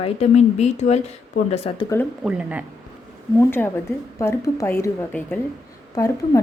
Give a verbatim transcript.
Vitamin B twelve போன்ற சத்துக்களும் உள்ளன. மூன்றாவது, பருப்பு பயிறு வகைகள். பருப்பு